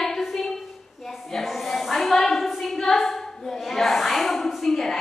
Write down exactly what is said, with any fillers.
Like to sing? Yes. Yes. Are you all good singers? Yes. Yes. I am a good singer.